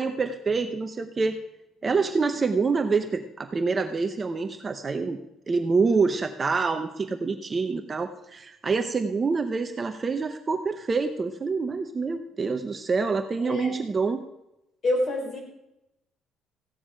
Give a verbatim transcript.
o perfeito, não sei o quê. Ela, acho que na segunda vez, a primeira vez realmente saiu, ele murcha, tal, não fica bonitinho, tal. Aí a segunda vez que ela fez já ficou perfeito. Eu falei, mas meu Deus do céu, ela tem realmente é, dom. Eu fazia